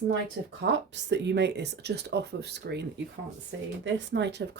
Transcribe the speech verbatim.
Knight of Cups that you make is just off of screen that you can't see. This Knight of